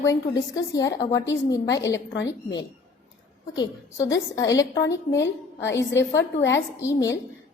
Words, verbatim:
going to discuss here uh, what is mean by electronic mail. Okay, so this uh, electronic mail uh, is referred to as email